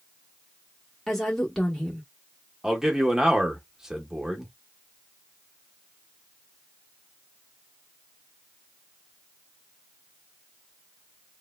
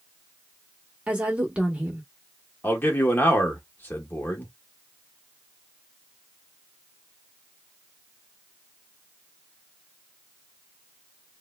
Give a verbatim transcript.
as I looked on him. "I'll give you an hour," said Borg.